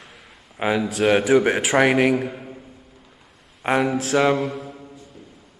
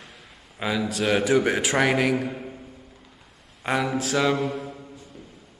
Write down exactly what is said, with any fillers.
and uh, do a bit of training, and um,